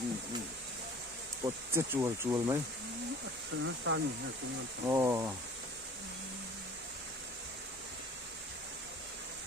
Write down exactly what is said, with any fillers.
응, 응. 어째 쭈얼쭈얼 많이? 어.